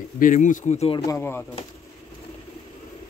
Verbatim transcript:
Bermusku toward Baba.